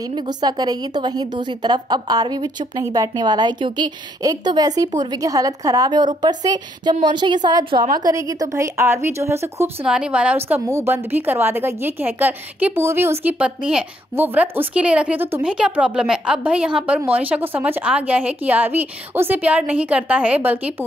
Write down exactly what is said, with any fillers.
भी गुस्सा करेगी तो वहीं दूसरी तरफ अब आरवी भी चुप नहीं बैठने वाला है, क्योंकि एक तो वैसे ही पूर्वी की हालत खराब है और ऊपर से जब मोनिशा ये सारा ड्रामा करेगी तो भाई आरवी जो है उसे खूब सुनाने वाला है और उसका मुंह बंद भी करवा देगा ये कहकर कि पूर्वी उसकी पत्नी है, वो व्रत उसके लिए रख रही है तो तुम्हें क्या प्रॉब्लम है। अब भाई यहाँ पर मोनिशा को समझ आ गया है कि आरवी उसे प्यार नहीं करता है बल्कि